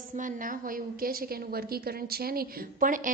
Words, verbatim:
માં ના હોય એવું કહે છે કે એનું વર્ગીકરણ છે નહીં, પણ